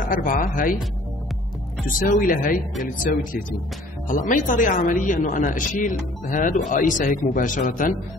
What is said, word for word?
أربعة هاي تساوي لهي يلي تساوي ثلاثين. هلا ما هي طريقة عملية إنه أنا أشيل هاد وأقيسها هيك مباشرة،